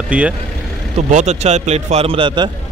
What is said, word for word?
आती है, तो बहुत अच्छा प्लेटफार्म रहता है।